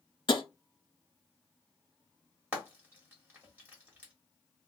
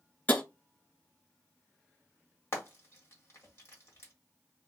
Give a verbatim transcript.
(no speech)